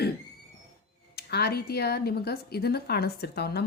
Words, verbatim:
ಆ ರೀತಿಯ ನಿಮಗೆ ಇದನ್ನು ಕಾಣಿಸ್ತಿರ್ತಾವೆ. ನಮ್ಮ